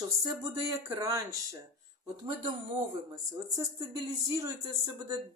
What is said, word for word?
що все буде як раніше. От ми домовимося, оце стабілізується, все буде